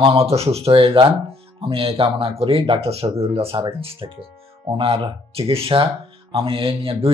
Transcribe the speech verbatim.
আমার মতো সুস্থ হয়ে যান আমি এই কামনা করি ডাক্তার শফিউল্লাহ স্যারের কাছ থেকে। ওনার চিকিৎসা আমি এই নিয়ে দুই